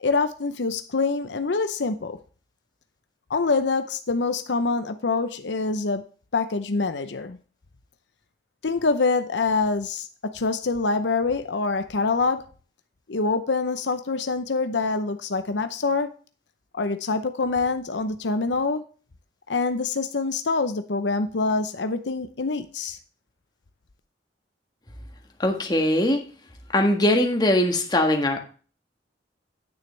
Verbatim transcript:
It often feels clean and really simple. On Linux, the most common approach is a package manager. Think of it as a trusted library or a catalog. You open a software center that looks like an app store, or you type a command on the terminal, and the system installs the program plus everything it needs. Okay, I'm getting the installing art.